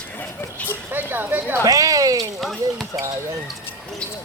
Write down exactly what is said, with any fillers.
Bang! Ayun, sayang.